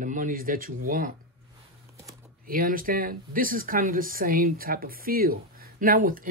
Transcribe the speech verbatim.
the monies that you want. You understand? This is kind of the same type of feel. Now with